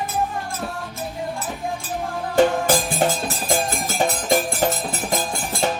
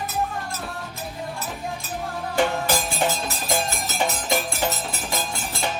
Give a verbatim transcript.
(no speech)